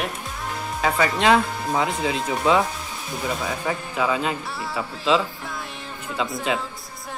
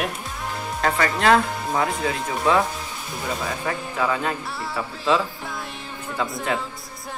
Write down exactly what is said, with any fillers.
Efeknya kemarin sudah dicoba beberapa efek, caranya kita putar terus kita pencet.